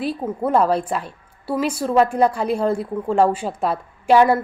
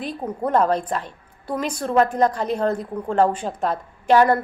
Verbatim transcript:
हळदी कुंकू लावायचं आहे. तुम्ही सुरुवातीला खाली हळदी कुंकू लावू शकतात. त्यानंतर